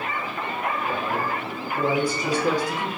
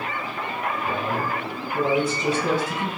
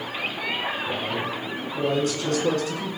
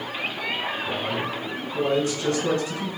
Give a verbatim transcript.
Well, it's just as sticky.